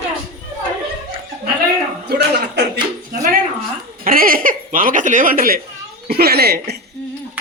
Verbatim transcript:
అరే మామకి అసలు ఏమంటలే అనే